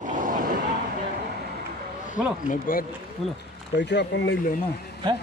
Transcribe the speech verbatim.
बोलो मैं बात बोलो पैसा अपन ले लो ना है